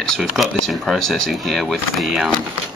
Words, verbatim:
So we've got this in processing here with the um,